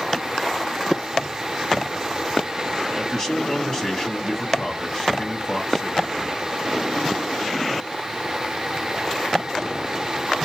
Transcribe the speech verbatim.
After some conversation on different topics, King Fox said,